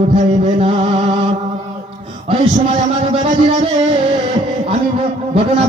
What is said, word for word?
উঠাইবে না। ওই সময় আমার বাবাজিরা রে, আমি ঘটনা